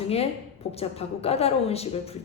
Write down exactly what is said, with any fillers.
중에 복잡하고 까다로운 식을 풀